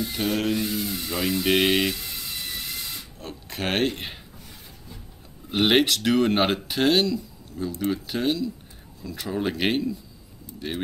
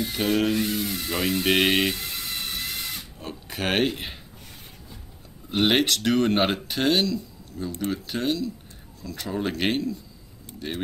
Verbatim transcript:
Turn, grindy. Okay, let's do another turn. We'll do a turn. Control again. There we